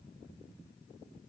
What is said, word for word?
(no speech)